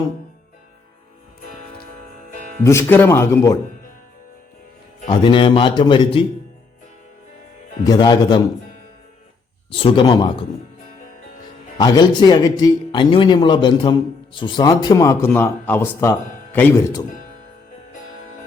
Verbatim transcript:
ദുഷ്കരമാകുമ്പോൾ അതിനെ മാറ്റം വരുത്തി ഗതാഗതം സുഗമമാക്കുന്നു. അകൽച്ചയകറ്റി അന്യോന്യമുള്ള ബന്ധം സുസാധ്യമാക്കുന്ന അവസ്ഥ കൈവരുത്തുന്നു.